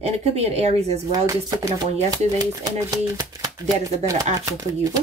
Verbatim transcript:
And it could be an Aries as well, just picking up on yesterday's energy. That is a better option for you.